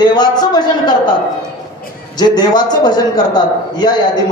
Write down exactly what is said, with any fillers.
देवाचं भजन करतात, जे देवाचं भजन करतात या यादीमध्ये